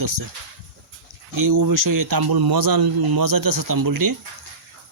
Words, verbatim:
এই অবশ্যই তাম্বুল মজা মজাইতেছে তাম্বুলটি